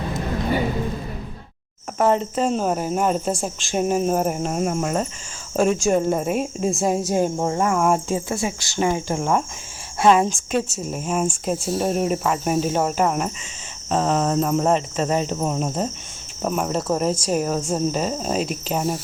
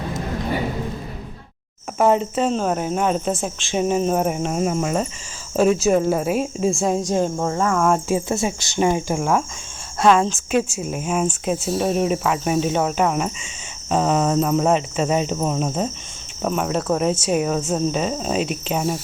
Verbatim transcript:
അപ്പോൾ അടുത്തതെന്ന് പറയുന്നത് അടുത്ത സെക്ഷൻ എന്ന് പറയുന്നത് നമ്മൾ ഒരു ജ്വല്ലറി ഡിസൈൻ ചെയ്യുമ്പോഴുള്ള ആദ്യത്തെ സെക്ഷനായിട്ടുള്ള ഹാൻഡ് സ്കെച്ചില്ലേ, ഹാൻഡ് സ്കെച്ചിൻ്റെ ഒരു ഡിപ്പാർട്ട്മെൻറ്റിലോട്ടാണ് നമ്മൾ അടുത്തതായിട്ട് പോകുന്നത്. അപ്പം അവിടെ കുറേ ചെയേഴ്സ് ഉണ്ട് ഇരിക്കാനൊക്കെ.